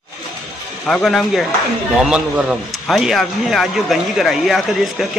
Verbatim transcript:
आपका नाम क्या है? मोहम्मद मुकर्रम। हाँ, ये आपने आज जो गंजी कराई है आखिर इसका क्या